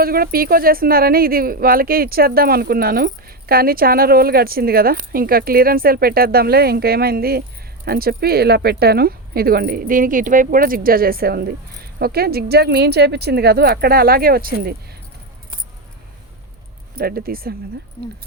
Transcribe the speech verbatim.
రోజు కూడా పీకో చేస్తున్నారని ఇది వాళ్ళకే ఇచ్చేద్దాం అనుకున్నాను, కానీ చాలా రోజులు గడిచింది కదా, ఇంకా క్లియరెన్స్ సేల్ పెట్టేద్దాంలే ఇంకేమైంది అని చెప్పి ఇలా పెట్టాను. ఇదిగోండి, దీనికి ఇటువైపు కూడా జిగ్జా చేసే ఉంది. ఓకే, జిగ్జాగ్ మేము చేపించింది కాదు, అక్కడ అలాగే వచ్చింది. రెడ్ తీసాం కదా.